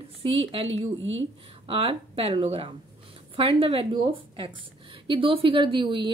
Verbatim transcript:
C L U E R parallelogram. Find the value of x। ये दो figure दी हुई है